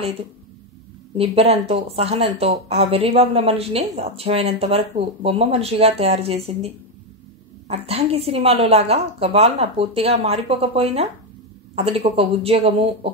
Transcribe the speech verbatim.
లేదు. నిబ్బరంతో సహనంతో ఆ వెర్రిబాబుల మనిషినే సాధ్యమైనంత వరకు బొమ్మ మనిషిగా తయారు చేసింది. అర్ధాంగి సినిమాలో లాగా గబాల్న పూర్తిగా మారిపోకపోయినా అతడికి ఒక ఉద్యోగము,